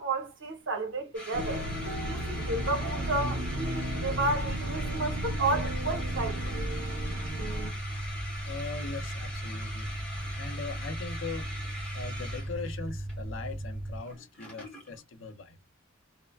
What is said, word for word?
small streets celebrate together. You see Durga Puja, Eid, Diwali, Christmas, but all equal excitement. Uh, yes, absolutely. And uh, I think uh, uh, the decorations, the lights, and crowds give a festival vibe.